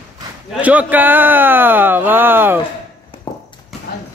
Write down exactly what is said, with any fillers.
चौका। वाह